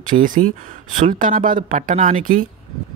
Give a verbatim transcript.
చేసి సుల్తానాబాద్ పట్టణానికి